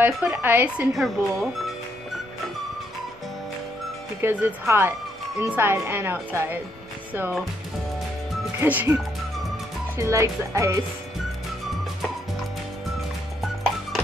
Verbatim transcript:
I put ice in her bowl because it's hot inside and outside. So because she she likes the ice.